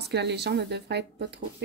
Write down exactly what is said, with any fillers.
Parce que la légende ne devrait être pas trop